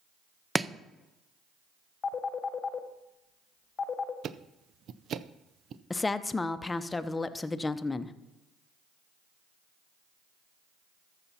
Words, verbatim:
A sad smile passed over the lips of the gentleman.